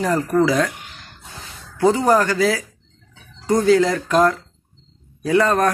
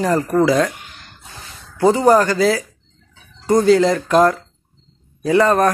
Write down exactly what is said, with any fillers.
நாள் கூட பொதுவாகவே டூ வீலர் கார் எல்லா